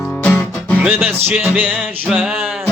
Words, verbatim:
My bez siebie źle.